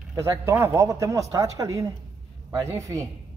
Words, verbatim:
Apesar que tem uma válvula termostática ali, né? Mas enfim.